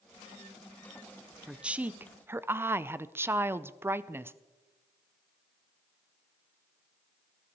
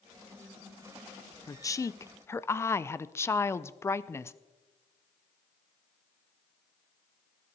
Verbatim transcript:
Her cheek, her eye had a child's brightness.